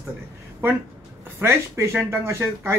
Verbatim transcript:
पण फ्रेश पेशंटांक अशें कांय